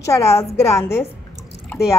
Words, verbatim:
cucharadas grandes de